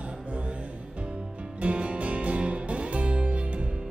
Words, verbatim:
(no speech)